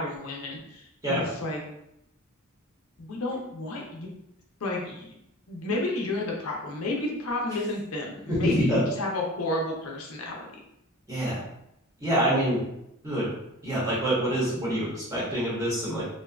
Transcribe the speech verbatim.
empowering women. It's Yes. like, we don't want you like, y maybe you're the problem. Maybe the problem isn't them. Maybe you Yeah. just have a horrible personality. Yeah. Yeah, I mean, good. Yeah, like, what what is what are you expecting of this? And, like